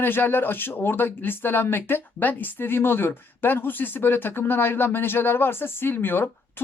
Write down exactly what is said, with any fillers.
menajerler açı, orada listelenmekte. Ben istediğimi alıyorum. Ben Husisi böyle takımından ayrılan menajerler varsa silmiyorum.